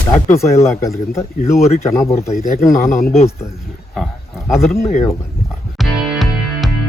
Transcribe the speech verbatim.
Doctor soil ಹಾಕೋದ್ರಿಂದ ಇಳುವರಿ ಚೆನ್ನಾಗಿ ಬರ್ತಾ ಇದೆ, ಯಾಕಂದ್ರೆ ನಾನು ಅನುಭವಿಸ್ತಾ ಇದ್ದೀನಿ, ಅದನ್ನು ಹೇಳ್ಬಲ್ಲೆ.